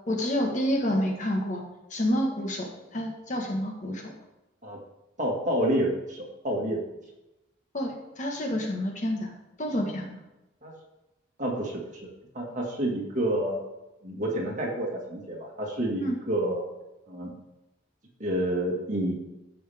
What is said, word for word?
我只有第一个没看过，什么鼓手？他叫什么鼓手？啊，爆爆裂鼓手，爆裂鼓手。哦，它是个什么片子啊？动作片吗？它是啊，不是不是，它它是一个，嗯我简单概括一下情节吧，它是一嗯个，嗯呃，以